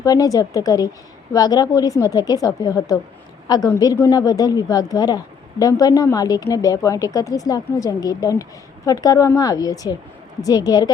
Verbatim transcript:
ને જપ્ત કરી વાગરા પોલીસ મથકે સોંપ્યો હતો। આ ગંભીર ગુના બદલ વિભાગ દ્વારા ડમ્પરના માલિકને બે પોઈન્ટ એકત્રીસ લાખનો જંગી દંડ ફટકારવામાં આવ્યો છે, જે ગેરકાયદે